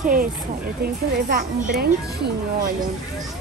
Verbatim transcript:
Essa, eu tenho que levar um branquinho, olha.